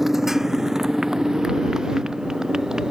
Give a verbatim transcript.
(no speech)